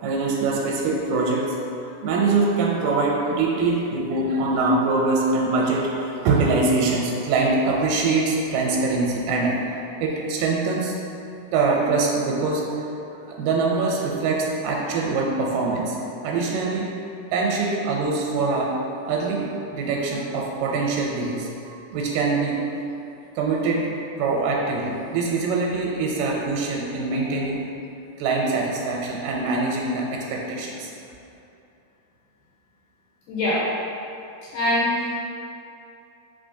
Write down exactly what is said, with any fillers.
Against the specific projects, manager can provide detailed report on the progress and budget utilizations. Client appreciates transparency and it strengthens the trust because the numbers reflects actual work performance. Additionally, timesheet allows for a early detection of potential delays, which can be commuted proactively. This visibility is uh, crucial in maintaining client satisfaction and managing the expectations. Yeah. And